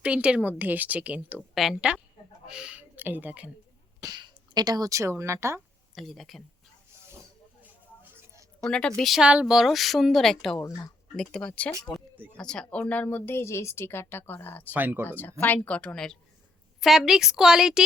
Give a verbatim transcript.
প্রিন্টের মধ্যে এসছে কিন্তু প্যান্টটা। এই দেখেন, এটা হচ্ছে ওড়নাটা। এই যে দেখেন, ওড়নাটা বিশাল বড় সুন্দর একটা ওড়না দেখতে পাচ্ছেন। আচ্ছা, ওড়নার মধ্যে এই যে স্টিকারটা করা আছে, ফাইন কটন, আচ্ছা ফাইন কটনের ফ্যাব্রিক্স কোয়ালিটি